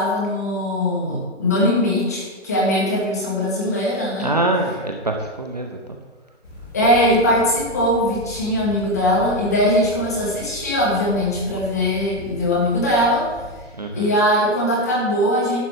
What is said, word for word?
no, no Limite, que é meio que a versão brasileira, né? Ah, ele participou mesmo, então. É, ele participou, o Vitinho, amigo dela, e daí a gente começou a assistir, obviamente, pra ver, ver o amigo dela. E Uhum. aí, quando acabou, a gente